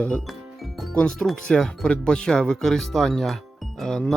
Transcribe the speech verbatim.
Конструкція передбачає використання на